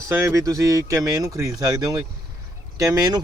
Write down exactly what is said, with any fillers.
ਦੱਸਾਂਗੇ ਵੀ ਤੁਸੀਂ ਕਿਵੇਂ ਇਹਨੂੰ ਖਰੀਦ ਸਕਦੇ ਹੋਗੇ, ਕਿਵੇਂ ਇਹਨੂੰ